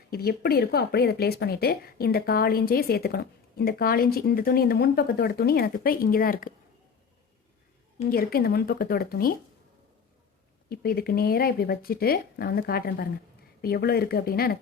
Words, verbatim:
இது எப்படி இருக்கோ அப்படியே அதை பிளேஸ் பண்ணிட்டு இந்த கால் இன்ச்சையும் சேர்த்துக்கணும். இந்த கால் இன்ச்சு இந்த துணி, இந்த முன்பக்கத்தோட துணி எனக்கு இப்போ இங்கே தான் இருக்குது, இங்கே இருக்குது இந்த முன்பக்கத்தோட துணி. இப்போ இதுக்கு நேராக இப்படி வச்சுட்டு நான் வந்து காட்டுறேன் பாருங்கள். இப்போ எவ்வளோ இருக்குது அப்படின்னா எனக்கு